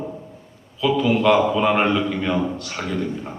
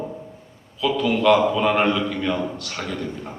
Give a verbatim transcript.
고통과 고난을 느끼며 살게 됩니다.